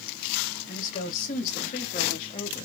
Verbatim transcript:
I just go as soon as the paper was over.